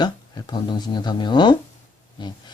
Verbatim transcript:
알파 운동신경섬유. 예.